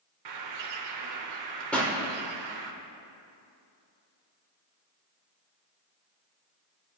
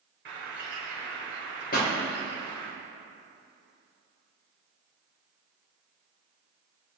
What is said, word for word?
(no speech)